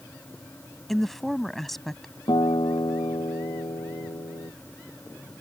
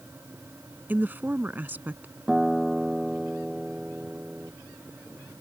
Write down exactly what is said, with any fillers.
In the former aspect,